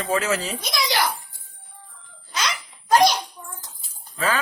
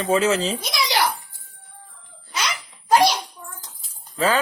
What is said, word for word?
പൊടി പഞ്ഞി